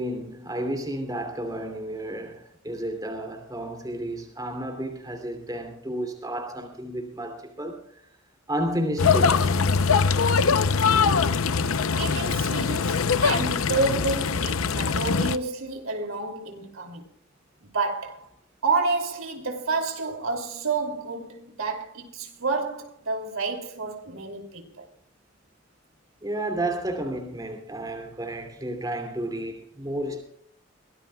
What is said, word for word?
mean, I've seen that cover anywhere. Is it a long series? I'm a bit hesitant to start something with multiple unfinished books. Anthropology notoriously a long in coming, but honestly, the first two are so good that it's worth the wait for many people. Yeah, that's the commitment. I'm currently trying to read more